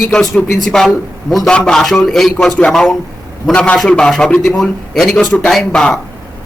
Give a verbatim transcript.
equals to principal মূলধন বা আসল, এ ইকুয়ালস টু অ্যামাউন্ট মুনাফা আসল বা সবৃদ্ধিমূল, এন ইকুয়ালস টু টাইম বা